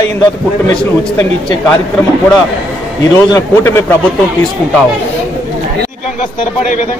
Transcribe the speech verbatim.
అయిన తర్వాత కుట్టు మిషన్లు ఉచితంగా ఇచ్చే కార్యక్రమం కూడా ఈ రోజున కూటమి ప్రభుత్వం తీసుకుంటా ఉంది. స్థిరపడే విధంగా